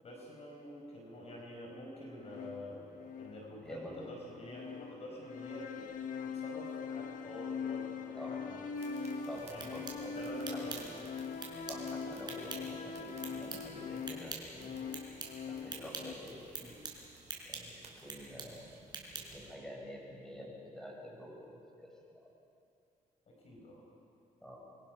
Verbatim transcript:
بس ممكن يعني ممكن آه، ان الروبوتات ما تقدرش ان هي ما تقدرش ان هي تتصرف في حاجه طوارئ ولا اه طبعا يعني برضه ده حتى طبعا حتى لو هي مثلا حاجة زي كده هتتربط يعني مش كل حاجة مية في المية بتاعت الروبوت. اكيد اه اه